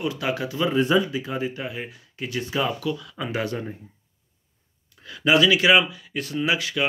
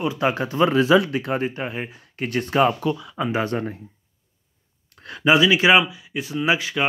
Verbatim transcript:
और ताकतवर रिजल्ट दिखा देता है कि जिसका आपको अंदाज़ा नहीं। नाज़रीन किराम, इस नक्श का